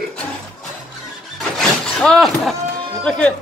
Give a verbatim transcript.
Ah, look at